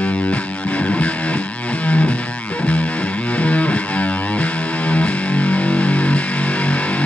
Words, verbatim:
(no speech)